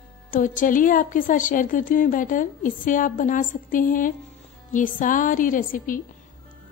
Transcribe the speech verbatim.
तो चलिए आपके साथ शेयर करती हूँ बैटर। इससे आप बना सकते हैं ये सारी रेसिपी।